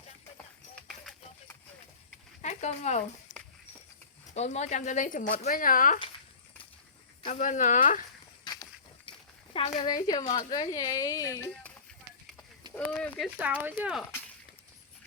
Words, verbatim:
Hát cơm vào. Con mau chăm cho lên chừng một với nhá. Cảm ơn nó. Chăm cho lên chừng một với nhỉ. Ui cái sao chứ.